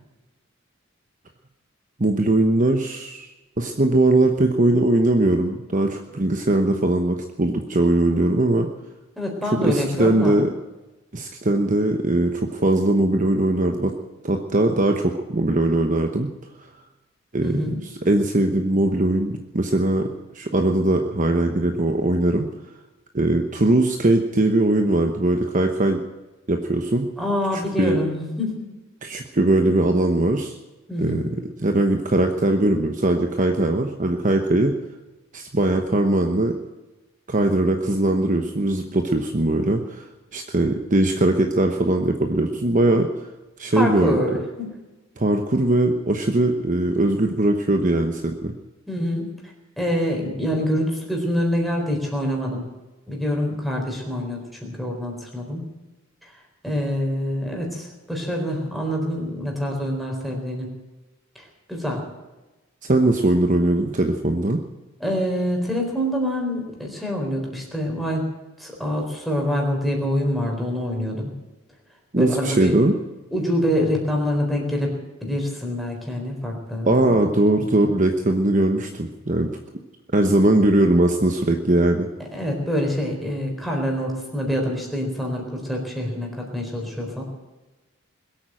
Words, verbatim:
Mobil oyunlar aslında bu aralar pek oyun oynamıyorum. Daha çok bilgisayarda falan vakit buldukça oyun oynuyorum ama Evet ben de çok öyle yapıyorum eskiden de da. eskiden de e, çok fazla mobil oyun oynardım. Hat- Hatta daha çok mobil oyun oynardım. E, Hı hı. En sevdiğim mobil oyun mesela şu arada da hala girer o oynarım. E, True Skate diye bir oyun vardı. Böyle kaykay yapıyorsun. Aa Küçük bir biliyorum. küçük bir böyle bir alan var. Hı Ee, hı. Herhangi bir karakter görünmüyor. Sadece kaykay var. Hani kaykayı işte bayağı parmağınla kaydırarak hızlandırıyorsun, zıplatıyorsun böyle. İşte değişik hareketler falan yapabiliyorsun. Bayağı şey bir Parkur. oyundu. Parkur ve aşırı e, özgür bırakıyordu yani seni. Hı hı. Ee, Yani görüntüsü gözümün önüne geldi, hiç oynamadım. Biliyorum, kardeşim oynuyordu çünkü oradan hatırladım. Ee, evet, başarılı, anladım ne tarz oyunlar sevdiğini. Güzel. Sen nasıl oyunlar oynuyordun telefonda? Ee, telefonda ben şey oynuyordum işte, Whiteout Survival diye bir oyun vardı, onu oynuyordum. Böyle Nasıl bir arada şeydi bir o? ucube reklamlarına denk gelebilirsin belki, hani farklı. Aa, doğru doğru, reklamını görmüştüm. Yani her zaman görüyorum aslında, sürekli yani. Evet, böyle şey, e, karların ortasında bir adam işte insanları kurtarıp şehrine katmaya çalışıyor falan.